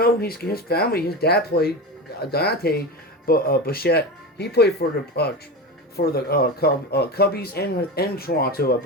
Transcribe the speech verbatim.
know his his family, his dad played Dante, but uh, Bichette. He played for the uh, for the uh, Cub, uh, Cubbies and and Toronto.